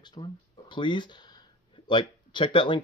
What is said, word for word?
Next one, please, like, check that link